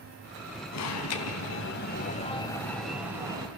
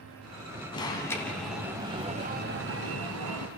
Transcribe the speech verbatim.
(no speech)